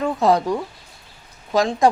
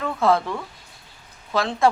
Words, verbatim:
కాదు కొంత